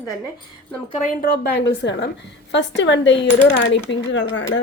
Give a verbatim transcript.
തന്നെ നമുക്ക് rain drop bangles കാണാം. ഫസ്റ്റ് വൺ ഈ ഒരു റാണി പിങ്ക് കളറാണ്.